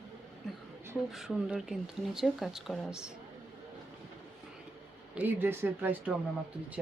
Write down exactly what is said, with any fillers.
খুব সুন্দর, কিন্তু নিচেও কাজ করা আছে। এই ড্রেসের প্রাইসটা আমরা মাত্র